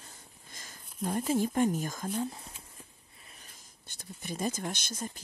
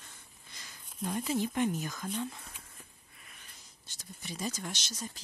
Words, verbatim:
Но это не помеха нам, чтобы передать ваши записки.